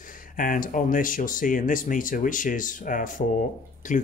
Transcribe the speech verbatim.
And on this you'll see in this meter, which is uh, for